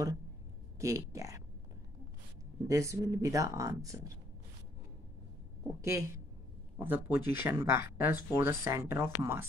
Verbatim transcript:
K cap. This will be the answer, okay, of the position vectors for the center of mass.